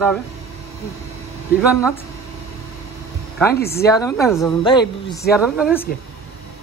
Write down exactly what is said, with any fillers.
Abi. Bir anlat. Kanki siz yardım etmediniz zaten. Dayı siz yardım etmediniz ki.